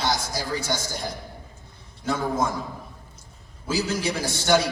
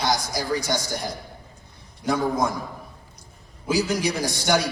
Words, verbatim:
pass every test ahead. Number one, we've been given a study